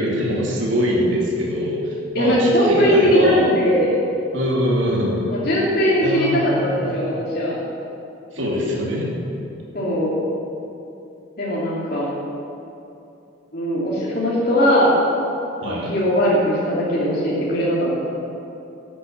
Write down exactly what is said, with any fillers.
ってのはすごいんですけど、え、まあ、一人一通り気になっがいれば、て、うんうんうん。もう純粋に知りたかったんですよ、私は。そうですよね。そう。でもなんか、うん、おし、その人ははい。気を悪くしただけで教えてくれなかった。